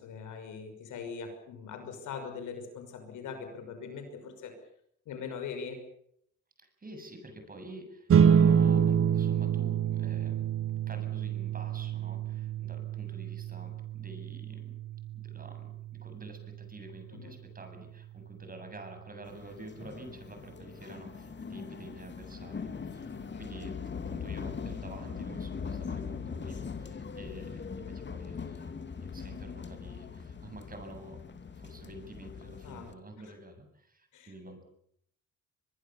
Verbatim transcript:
che hai ti sei a mhmm, addossato delle responsabilità che probabilmente forse nemmeno avevi? Eh sì, perché poi quando insomma tu, ehm, cadi così in basso, no, dal punto di vista dei della di que delle aspettative, quindi tu ti aspettavi di concludere la gara, quella gara dovevi addirittura vincerla per quelli che erano i tempi degli avversari. Quindi appunto io ero davanti, non sono stato molto prima e invece poi io sei fermata lì, mancavano forse venti metri alla fine Ah. della della gara, quindi vabbè.